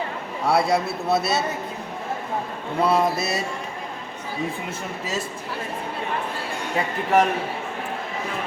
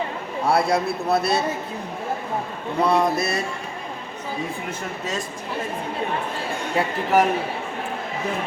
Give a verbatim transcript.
আজ আমি তোমাদের তোমাদের ইনসুলেশন টেস্ট প্র্যাকটিক্যাল